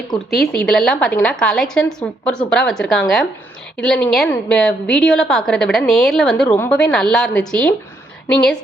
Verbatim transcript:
குர்த்திஸ் இதிலெல்லாம் பார்த்தீங்கன்னா collection super சூப்பராக வச்சுருக்காங்க. இதில் நீங்கள் வீடியோவில் பார்க்குறத விட நேரில் வந்து ரொம்பவே நல்லா இருந்துச்சு. நீங்கள்